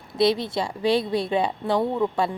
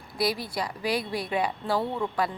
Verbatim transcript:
देवीच्या वेगवेगळ्या नऊ रूपांना